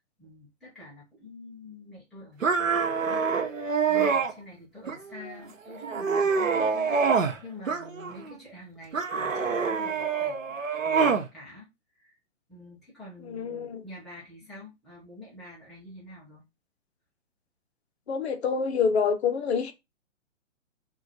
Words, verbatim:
Ừm, tất cả là cũng mẹ tôi ở ở trên này thì tôi ở xa, tôi rất là bận. Nhưng mà mấy cái chuyện hàng ngày thì không phải cả. Ừm, thế còn nhà bà thì sao? Ờ, bố mẹ bà dạo này như thế nào rồi? Bố mẹ tôi vừa rồi cũng nghỉ